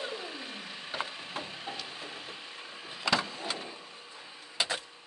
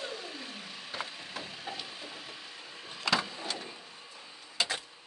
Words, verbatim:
(no speech)